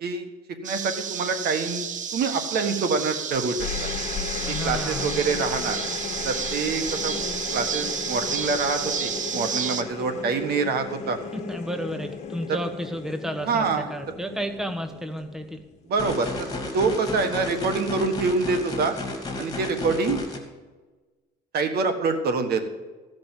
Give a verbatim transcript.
की शिकण्यासाठी तुम्हाला टाइम तुम्ही आपल्या हिशोबानं ठरवू शकता, की क्लासेस वगैरे राहणार. तर ते कसं क्लासेस मॉर्निंगला राहत होते. मॉर्निंगला माझ्याजवळ टाईम नाही राहत होता. बरोबर आहे की. तुमचं तर ऑफिस वगैरे चालू असणार त्या हां, काळात तर किंवा काही कामं असतील म्हणता येतील. बरोबर. तर तो कसा आहे ना रेकॉर्डिंग करून ठेवून देत होता आणि ते रेकॉर्डिंग साईटवर अपलोड करून देत होता.